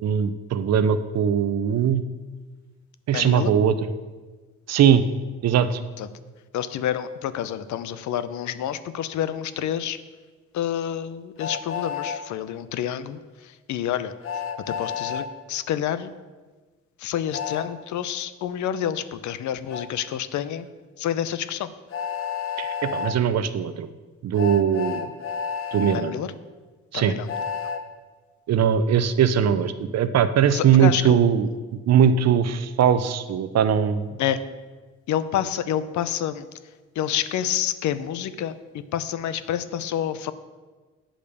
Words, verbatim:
um problema com o. Como é que se chamava o outro? Sim, exato. Exato. Eles tiveram, por acaso, olha, estamos a falar de uns bons porque eles tiveram os três uh, esses problemas. Foi ali um triângulo. E olha, até posso dizer que se calhar foi este triângulo que trouxe o melhor deles, porque as melhores músicas que eles têm foi dessa discussão. Epá, mas eu não gosto do outro. Do. Do Miller. Miller? Sim. Não. Eu não, esse, esse eu não gosto. Epá, parece muito, muito falso. Epá, não... É. Ele passa, ele passa, ele esquece que é música e passa mais, parece que está só a